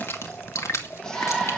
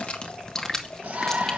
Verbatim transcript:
(no speech)